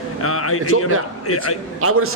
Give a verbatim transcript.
Uh, I, it's all, you know, yeah, it's, I, I would have